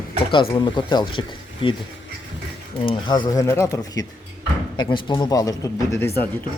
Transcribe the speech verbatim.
Показували ми котелчик під газогенератор вхід. Як ми спланували, що тут буде десь ззаді